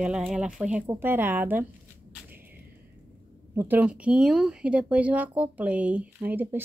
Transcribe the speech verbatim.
Ela, ela foi recuperada no tronquinho e depois eu acoplei. Aí depois